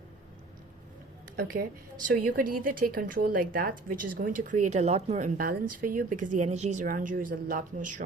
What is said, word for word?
Okay, so you could either take control like that, which is going to create a lot more imbalance for you because the energies around you is a lot more strong.